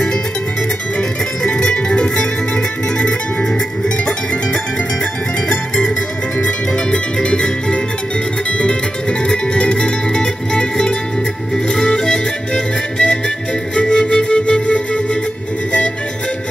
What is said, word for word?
(no speech)